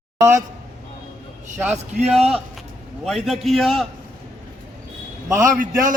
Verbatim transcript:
शासकीय वैद्यकीय महाविद्यालय